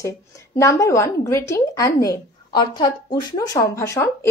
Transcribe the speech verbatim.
number one, greeting and name অর্থাৎ উষ্ণ সম্ভাষণ